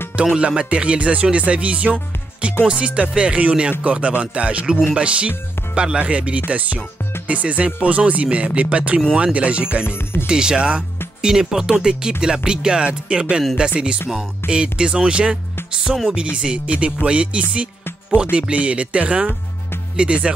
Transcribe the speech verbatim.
dans la matérialisation de sa vision qui consiste à faire rayonner encore davantage Lubumbashi par la réhabilitation de ces imposants immeubles et patrimoines de la Gécamine. Déjà, une importante équipe de la brigade urbaine d'assainissement et des engins sont mobilisés et déployés ici pour déblayer les terrains, les déserts